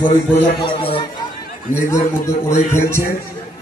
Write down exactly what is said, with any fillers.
বোঝাপড়া মেয়েদের মধ্যে করেই খেলছে।